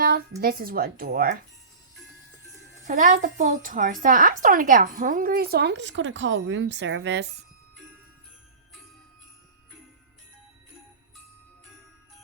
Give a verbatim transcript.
mouth, this is what door. So that was the full tour. So I'm starting to get hungry, so I'm just going to call room service.